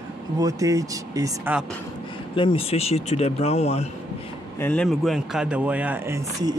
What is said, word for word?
voltage is up. Let me switch it to the brown one and let me go and cut the wire and see